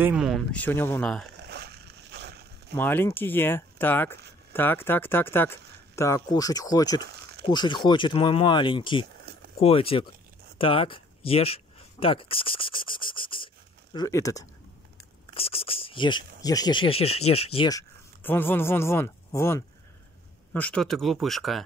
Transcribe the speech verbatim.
Деймон, сьогодні луна. Маленький є. Так, так, так, так, так. Так, кушать хочет, кушать хочет мой маленький котик. Так, ешь. Так, кс-кс-кс-кс-кс-кс. Этот. Кс-кс-кс. Ешь, ешь, ешь, ешь, ешь, ешь, ешь. Вон, вон, вон, вон, вон. Ну что ты, глупышка?